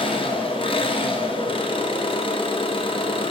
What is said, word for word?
(no speech)